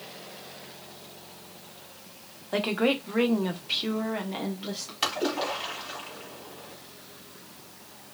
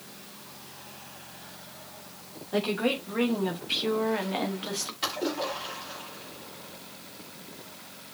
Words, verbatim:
like a great ring of pure and endless